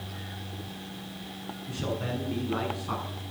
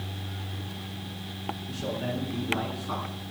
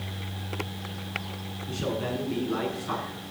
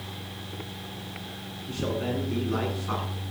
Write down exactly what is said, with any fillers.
So then be like fire.